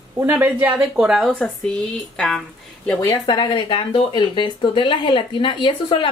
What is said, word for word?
Una vez ya decorados así, um, le voy a estar agregando el resto de la gelatina y eso solamente